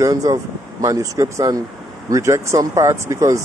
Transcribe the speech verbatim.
terms of manuscripts and reject some parts because